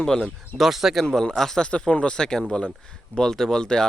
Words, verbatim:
বলেন, দশ সেকেন্ড বলেন, আস্তে আস্তে পনেরো সেকেন্ড বলেন। বলতে বলতে